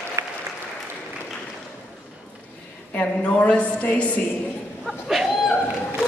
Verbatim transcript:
And Nora Stacy.